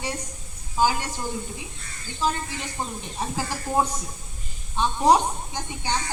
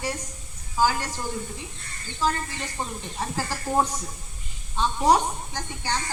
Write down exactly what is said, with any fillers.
Days holidays రోజు ఉంటుంది, recorded videos కూడా ఉంటాయి. అది పెద్ద కోర్స్. ఆ కోర్స్ ప్లస్ ఈ క్యాంప్